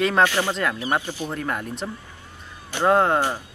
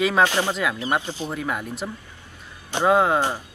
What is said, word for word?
केही मात्रामा चाहिँ हामीले मात्र पोखरीमा हालिन्छौँ र